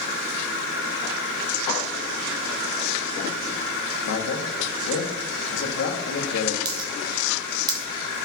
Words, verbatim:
Michael, good. Is it correct? Good.